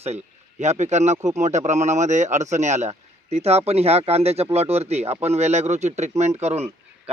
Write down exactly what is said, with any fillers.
असेल ह्या पिकांना खूप मोठ्या प्रमाणामध्ये अडचणी आल्या. तिथं आपण ह्या कांद्याच्या प्लॉटवरती आपण वेल ॲग्रोची ट्रीटमेंट करून